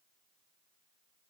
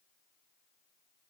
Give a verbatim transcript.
(no speech)